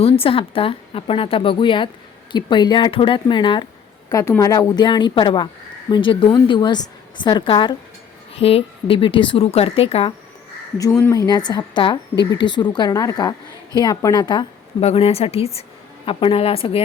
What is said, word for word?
जूनचा हप्ता आपण आता बघूयात की पहिल्या आठवड्यात मिळणार का तुम्हाला उद्या आणि परवा म्हणजे दोन दिवस सरकार हे डी बी टी सुरू करते का, जून महिन्याचा हप्ता डी बी टी सुरू करणार का, हे आपण आता बघण्यासाठीच आपणाला सगळ्या